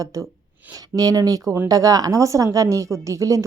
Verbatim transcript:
వద్దు. నేను నీకు ఉండగా అనవసరంగా నీకు దిగులెందుకు